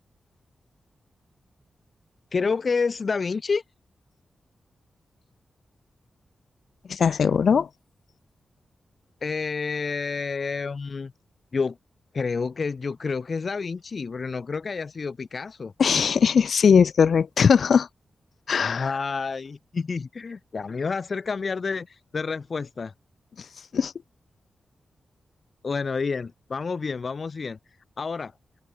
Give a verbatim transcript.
Creo que es Da Vinci. ¿Estás seguro? Eh, mm, yo creo que, yo creo que es Da Vinci, pero no creo que haya sido Picasso. Sí, es correcto. Ay, ya me ibas a hacer cambiar de, de respuesta. Bueno, bien, vamos bien, vamos bien. Ahora,